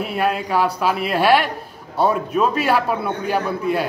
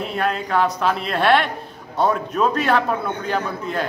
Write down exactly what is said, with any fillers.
यहाँ का स्थान ये है और जो भी यहाँ पर नौकरियां बनती है